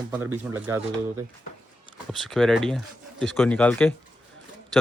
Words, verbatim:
पंद्रह बीस मिनट लग गया दो दो दो अब सूखे हुए रेडी हैं, इसको निकाल के